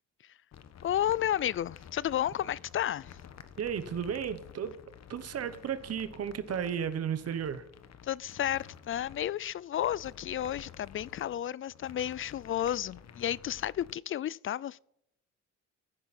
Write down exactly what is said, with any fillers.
Ô, meu amigo, tudo bom? Como é que tu tá? E aí, tudo bem? Tô- tudo certo por aqui. Como que tá aí a vida no exterior? Tudo certo, tá meio chuvoso aqui hoje, tá bem calor, mas tá meio chuvoso. E aí, tu sabe o que que eu estava